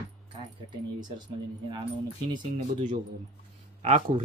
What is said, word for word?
કાંઈ ઘટે નહીં એવી સરસ મજાની છે. આનું ફિનિશિંગ ને બધું જોવો આખું